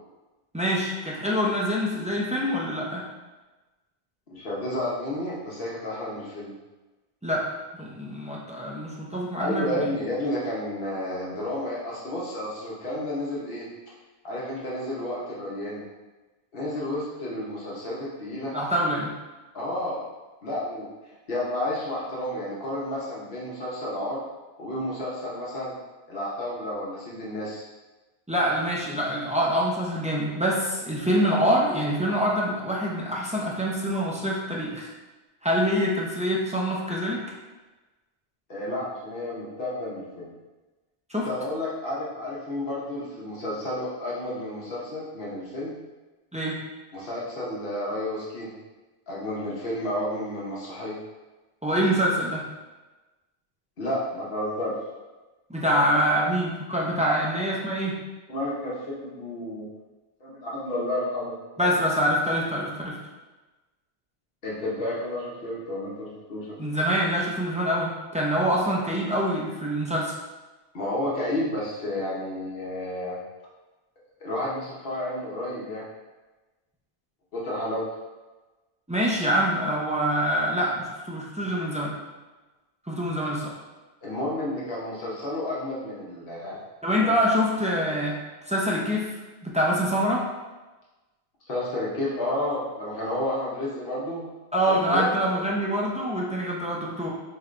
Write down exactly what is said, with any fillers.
ماشي، كانت حلوه ولا زي زي الفيلم ولا لا؟ مش هتزعل مني بس هي كانت احلى من الفيلم. لا، مت- مش متفق معاك ايوه يا ابني، مية في المية. يا ابني ده كان آه، دراما. اصل بص، اصل الكلام ده نزل ايه، عارف انت، نزل وقت الريان، نزل وسط المسلسلات التقيلة. العتاوله يعني. اه. لا و... يعني معلش مع احترامي، يعني قارن مثلا بين مسلسل العار وبين مسلسل مثلا العتاولة ولا سيد الناس. لا ماشي، لا العار ده مسلسل جامد، بس الفيلم العار يعني فيلم العار ده من واحد من احسن افلام السينما المصريه في التاريخ. هل هي التمثيليه تصنف كذلك؟ آه لا، عشان هي متاخدة من الفيلم. طب شفت؟ اقول لك، عارف عارف مين برضو الف- مسلسله اجمد من المسلسل من الفيلم؟ ليه؟ مسلسل آه، ريا وسكينة، اجمد من الفيلم او اجمد من المسرحية. هو ايه المسلسل ده؟ لا ما تهزرش. بتاع مين؟ فكر بتاع اللي هي اسمها ايه؟ اسمها الكرشات وسامي العدل الله يرحمه. بس بس عرفت عرفت عرفت عرفت. انت انت اخر مرة شفته امتى ولا انت ما شفتوش اصلا؟ من زمان، لا شفته من زمان قوي، كان هو اصلا كئيب قوي في المسلسل. ما هو كئيب بس يعني آه، الواحد لسه اتفرج عليه من قريب يعني، من كتر حلاوته. ماشي يا عم، هو لا ما شفتوش ما شفتوش غير من زمان. شفته من زمان الصراحه. المهم ان كان مسلسله اجمد من ال طب انت من بقى شفت آه، مسلسل الكيف بتاع باسم سمرة؟ مسلسل الكيف. اه لما كان هو احمد رزق برضو اه كان قاعد دكتور. طلع مغني برضه، والتاني كان طلع دكتور.